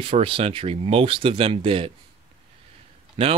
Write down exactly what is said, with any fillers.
twenty-first century. Most of them did. Now